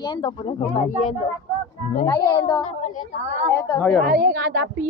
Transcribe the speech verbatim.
Cayendo, por eso cayendo. Cayendo. No, yo no.